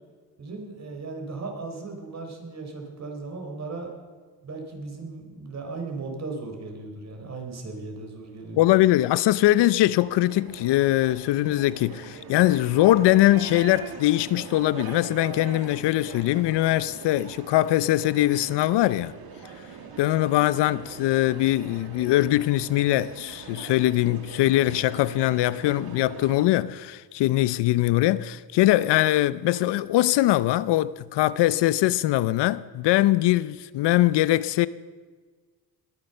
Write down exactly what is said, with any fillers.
e, yani daha azı bunlar şimdi yaşadıkları zaman onlara belki bizimle aynı modda zor geliyordur. Yani aynı seviyede zor geliyordur. Olabilir. Aslında söylediğiniz şey çok kritik, e, sözünüzdeki. Yani zor denen şeyler değişmiş de olabilir. Mesela ben kendimde şöyle söyleyeyim. Üniversite, şu K P S S diye bir sınav var ya. Ben onu bazen e, bir, bir örgütün ismiyle söylediğim, söyleyerek şaka falan da yapıyorum, yaptığım oluyor. Şey, neyse girmeyeyim oraya. Şeyde, yani mesela o, o sınava, o K P S S sınavına ben girmem gerekse